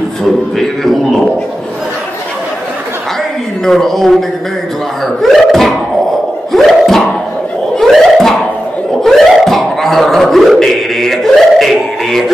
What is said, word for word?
For baby, hold on. I ain't even know the old nigga name till I heard Paul, Paul, Paul, Paul, and I heard her, Daddy, Daddy.